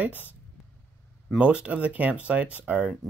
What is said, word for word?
Most of the campsites are